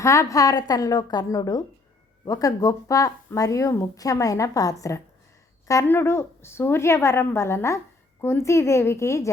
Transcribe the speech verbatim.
మహాభారతంలో కర్ణుడు ఒక గొప్ప మరియు ముఖ్యమైన పాత్ర. కర్ణుడు సూర్యవరం వలన కుంతీదేవికి